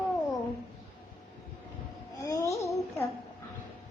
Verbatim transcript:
Oh.